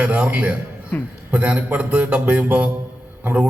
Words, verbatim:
വരാറില്ല. ഇപ്പൊ ഞാനിപ്പോ അടുത്ത് ഡബ് ചെയ്യുമ്പോ നമ്മുടെ